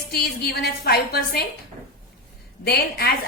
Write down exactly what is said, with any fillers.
G S T is given as five percent. Then as